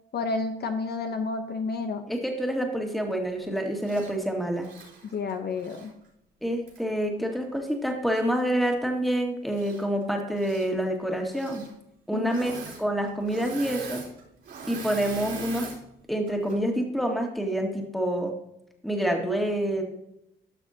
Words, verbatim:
por el camino del amor primero. Es que tú eres la policía buena, yo soy la, yo soy la policía mala. Ya veo. Este, ¿qué otras cositas? Podemos agregar también eh, como parte de la decoración una mesa con las comidas y eso, y ponemos unos, entre comillas, diplomas que digan tipo, me gradué,